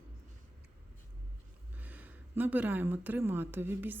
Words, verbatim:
Набираємо три матові бісери.